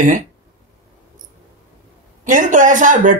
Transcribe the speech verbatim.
हैं, किंतु ऐसा